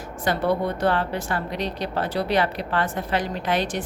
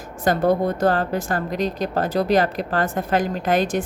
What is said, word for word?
संभव हो तो आप सामग्री के जो भी आपके पास है, फल, मिठाई जिस